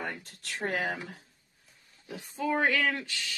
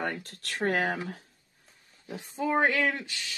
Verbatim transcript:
going to trim the four inch